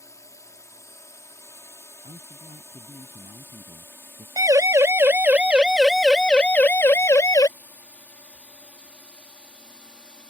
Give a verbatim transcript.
I forgot to do to my people.